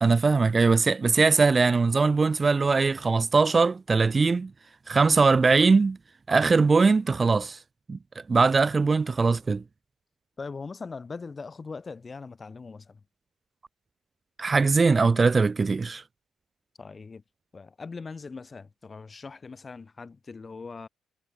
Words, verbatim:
انا فاهمك، ايوه، بس هي بس هي سهله يعني. ونظام البوينتس بقى اللي هو ايه، خمستاشر تلاتين خمسة واربعين، اخر بوينت خلاص. بعد اخر بوينت خلاص كده. طيب هو مثلا البادل ده اخد وقت قد ايه على ما اتعلمه مثلا؟ حاجزين او ثلاثه بالكتير. طيب قبل ما انزل مثلا ترشح لي مثلا حد اللي هو